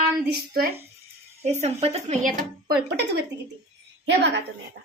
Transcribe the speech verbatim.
छान दिसतोय. हे संपतच नाही आता, पळपटच वरती किती. हे बघा तुम्ही आता